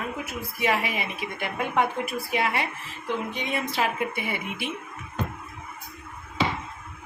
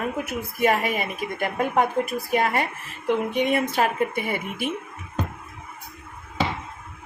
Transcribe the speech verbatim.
को चूज़ किया है, यानी कि द टेम्पल पाथ को चूज़ किया है। तो उनके लिए हम स्टार्ट करते हैं रीडिंग।